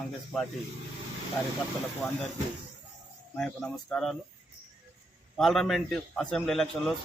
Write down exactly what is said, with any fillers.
Congress party కార్యకర్తలకు అందరికీ నా యొక్క నమస్కారాలు. పార్లమెంటు అసెంబ్లీ ఎలక్షన్లో